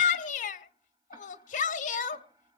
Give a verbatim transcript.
out here! We'll kill you!